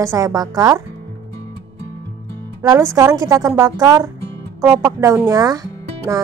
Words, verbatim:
Saya bakar. Lalu sekarang kita akan bakar kelopak daunnya. Nah,